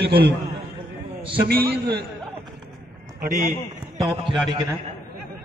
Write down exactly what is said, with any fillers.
बिल्कुल समीर बड़ी टॉप खिलाड़ी के ना